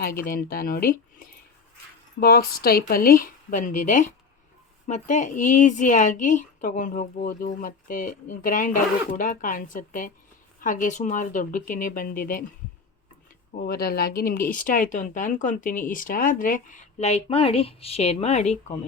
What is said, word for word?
ಆಗಿದೆ ಅಂತ ನೋಡಿ. ಬಾಕ್ಸ್ ಟೈಪಲ್ಲಿ ಬಂದಿದೆ ಮತ್ತು ಈಸಿಯಾಗಿ ತೊಗೊಂಡು ಹೋಗ್ಬೋದು ಮತ್ತು ಗ್ರ್ಯಾಂಡಾಗೂ ಕೂಡ ಕಾಣಿಸುತ್ತೆ. ಹಾಗೆ ಸುಮಾರು ದೊಡ್ಡಕ್ಕೇ ಬಂದಿದೆ. ಓವರಾಲ್ ಆಗಿ ನಿಮಗೆ ಇಷ್ಟ ಆಯಿತು ಅಂತ ಅಂದ್ಕೊತೀನಿ. ಇಷ್ಟ ಆದರೆ ಲೈಕ್ ಮಾಡಿ, ಶೇರ್ ಮಾಡಿ, ಕಾಮೆಂಟ್